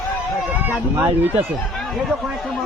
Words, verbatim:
মায়ের হইতেছে